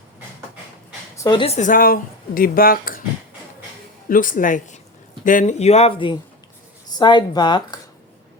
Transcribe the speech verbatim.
So this is how the back looks like. Then you have the side back.